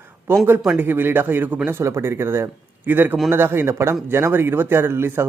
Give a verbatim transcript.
பொங்கல் பண்டிகை வெளியீடாக இருக்கும் என சொல்லப்பட்டிருக்கிறது. இதற்கு முன்னதாக இந்த படம் ஜனவரி இருபத்தி ஆறு ரிலீஸ் ஆகும்